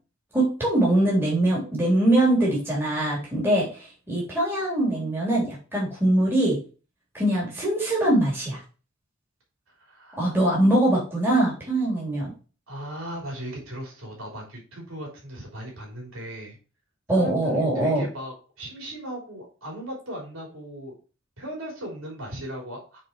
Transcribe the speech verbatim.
보통 먹는 냉면, 냉면들 있잖아. 근데 이 평양냉면은 약간 국물이 그냥 슴슴한 맛이야. 아, 너 안 먹어봤구나, 평양냉면. 아, 맞아. 얘기 들었어. 나 막 유튜브 같은 데서 많이 봤는데, 사람들이 되게 어어어어. 막 심심하고 아무 맛도 안 나고 표현할 수 없는 맛이라고 하-